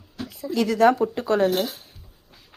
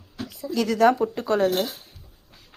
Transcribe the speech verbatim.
இதுதான் புட்டுக்குழல்.